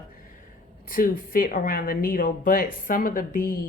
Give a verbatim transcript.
to fit around the needle, but some of the beads